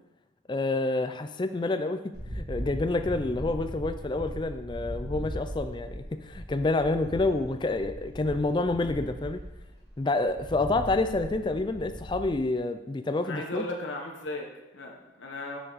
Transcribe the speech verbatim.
أه حسيت ملل قوي. جايبين لك كده اللي هو والتر وايت في الاول كده، ان آه، هو ماشي اصلا يعني كان باين على عينه كده، وكان الموضوع ممل جدا فاهمني. بع- فقطعت عليه سنتين تقريبا، لقيت صحابي آه، بيتابعوه في انا عايز اقول الديسكورد. لك انا عملت زيك. لا انا